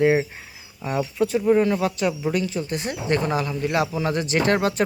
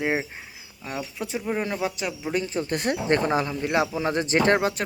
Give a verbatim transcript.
প্রচুর পরিমাণে বাচ্চা ব্রিডিং চলতেছে। দেখুন আলহামদুলিল্লাহ আপনাদের যেটার বাচ্চা